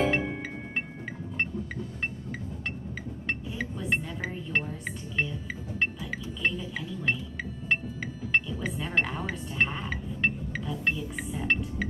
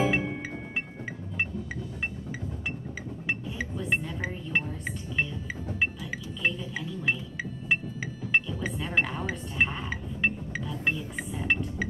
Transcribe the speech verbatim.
It was never yours to give, but you gave it anyway. It was never ours to have, but we accept